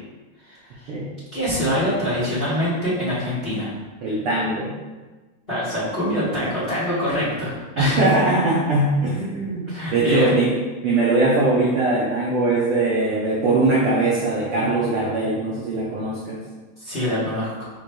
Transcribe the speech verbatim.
¿Qué se baila tradicionalmente en Argentina? Para ser cumbia o tango, tango correcto. De hecho, Bien, mi, mi melodía favorita de tango es de, de Por una cabeza de Carlos Gardel, no sé si la conozcas. sí la conozco.